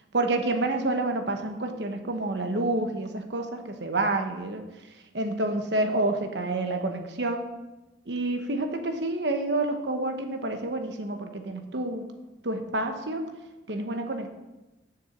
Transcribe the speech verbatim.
Porque aquí en Venezuela, bueno, pasan cuestiones como la luz y esas cosas que se van, y- entonces, o se cae la conexión. Y fíjate que sí, he ido a los coworking, me parece buenísimo porque tienes tu, tu espacio, tienes buena conexión.